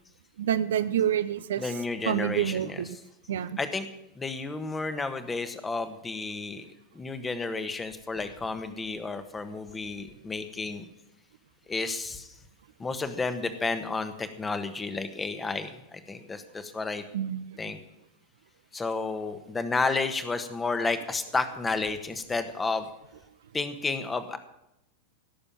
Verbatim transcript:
than the new The releases new comedy generation, yes. movies. Yeah. I think the humor nowadays of the new generations for like comedy or for movie making is most of them depend on technology like A I. I I think that's that's what I think. So the knowledge was more like a stock knowledge instead of thinking of